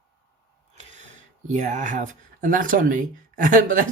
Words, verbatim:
Yeah, I have. And that's on me. But that's